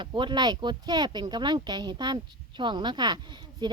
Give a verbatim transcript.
กดไลค์กดแชร์เป็นกำลังใจให้ท่านช่องนะคะ